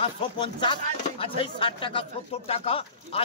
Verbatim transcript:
পাঁচশো পঞ্চাশ, আচ্ছা ষাট টাকা, সত্তর টাকা।